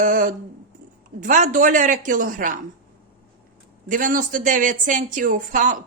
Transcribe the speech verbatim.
два долари кілограм. дев'яносто дев'ять центів